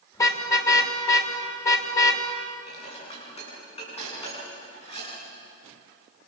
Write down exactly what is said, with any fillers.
(no speech)